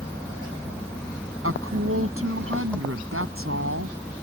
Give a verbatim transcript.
A cool two hundred, that's all.